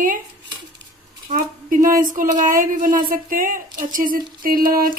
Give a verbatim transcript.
आप बिना इसको लगाए भी बना सकते हैं। अच्छे से तेल लगा